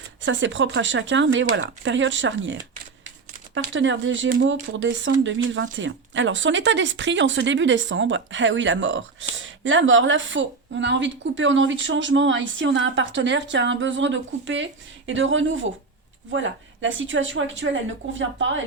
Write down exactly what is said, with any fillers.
Ça, c'est propre à chacun, mais voilà, période charnière. Partenaire des Gémeaux pour décembre deux mille vingt et un. Alors, son état d'esprit en ce début décembre, ah oui, la mort. La mort, la faux. On a envie de couper, on a envie de changement. Hein. Ici, on a un partenaire qui a un besoin de couper et de renouveau. Voilà, la situation actuelle, elle ne convient pas. Elle